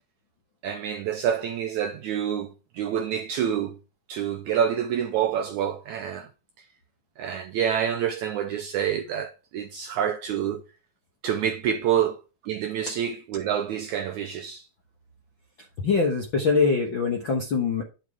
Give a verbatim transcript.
I mean, the sad thing is that you you would need to to get a little bit involved as well. And and yeah, I understand what you say, that it's hard to to meet people in the music without these kind of issues. Yes, especially when it comes to m-